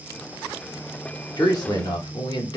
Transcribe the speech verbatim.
Curiously enough, only in